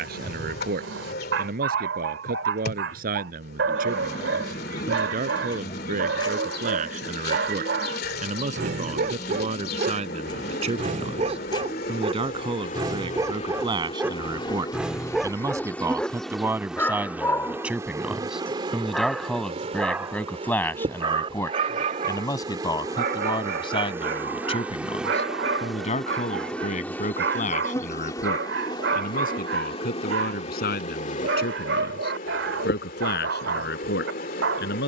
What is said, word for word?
and a report, and a musket ball cut the water beside them with a chirping noise. From the dark hull of the brig broke a flash and a report, and a musket ball cut the water beside them with a chirping noise. From the dark hull of the brig broke a flash and a report, and a musket ball cut the water beside them with a chirping noise. From the dark hull of the brig broke a flash and a report, and a musket ball cut the water beside them with a chirping noise. From the dark hull of the brig broke a flash and a report, and a musket ball cut the water beside them with a chirping noise. Broke a flash and a report, and a